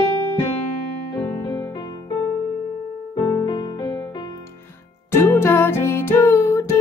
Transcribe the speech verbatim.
Do da dee do.